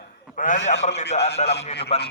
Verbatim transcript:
berarti perbedaan dalam kehidupan